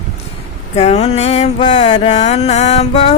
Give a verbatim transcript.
कौने बराना बहु